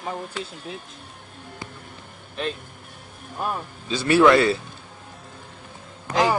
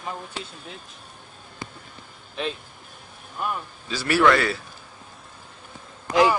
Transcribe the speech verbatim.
My rotation, bitch. Hey. Uh. This is me right here. Hey. Uh.